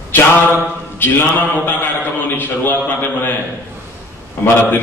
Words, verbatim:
ચાર જિલ્લાના મોટા કાર્યક્રમોની શરૂઆત માટે મને અમારા